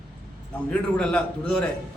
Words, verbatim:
ನಮ್ಮ ಲೀಡ್ರುಗಳೆಲ್ಲ ದುಡಿದವರೇ.